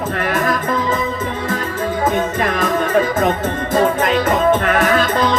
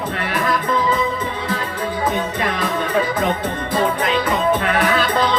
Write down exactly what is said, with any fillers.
หาบองกินจามตกตกโคนไหลของหาบอง